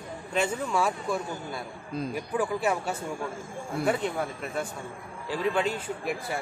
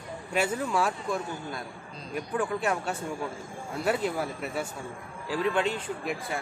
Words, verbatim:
ప్రజలు మార్పు కోరుకుంటున్నారు. ఎప్పుడు ఒకరికి అవకాశం ఇవ్వకూడదు, అందరికి ఇవ్వాలి. ప్రజాస్వామ్యం, ఎవ్రీబడి షుడ్ గెట్ ఛాన్స్.